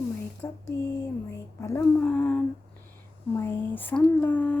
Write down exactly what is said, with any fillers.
may kape, may palaman, may sunlight.